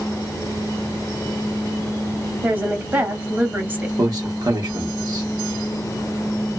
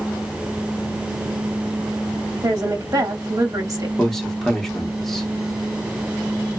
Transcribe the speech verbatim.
There's a Macbeth livery stable. Voice of punishment.